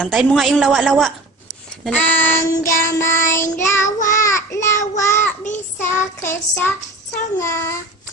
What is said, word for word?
Kantahin mo nga yung lawa-lawa. Ang gamayng lawa-lawa bisa kesa sanga.